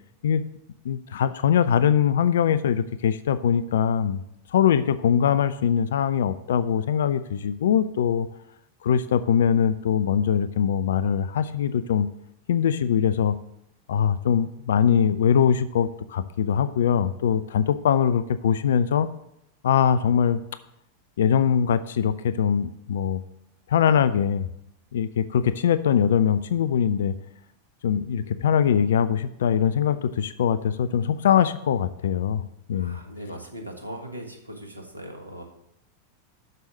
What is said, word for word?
이게 음 다 전혀 다른 환경에서 이렇게 계시다 보니까 서로 이렇게 공감할 수 있는 상황이 없다고 생각이 드시고, 또 그러시다 보면은 또 먼저 이렇게 뭐 말을 하시기도 좀 힘드시고 이래서 아 좀 많이 외로우실 것도 같기도 하고요. 또 단톡방을 그렇게 보시면서 아 정말 예전같이 이렇게 좀 뭐 편안하게 이렇게 그렇게 친했던 여덟 명 친구분인데 좀 이렇게 편하게 얘기하고 싶다 이런 생각도 드실 것 같아서 좀 속상하실 것 같아요. 예. 아 네 맞습니다. 정확하게 짚어 주셨어요.